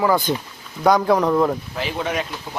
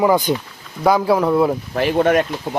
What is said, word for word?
কেমন আছে? দাম কেমন হবে বলেন ভাই? এগুলোর এক লক্ষ